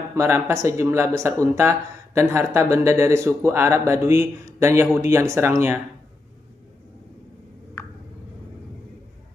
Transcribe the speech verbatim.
merampas sejumlah besar unta dan harta benda dari suku Arab Badui dan Yahudi yang diserangnya.